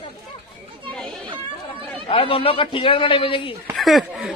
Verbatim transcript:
अरे दोनों का ठीक है लड़ाई बजेगी।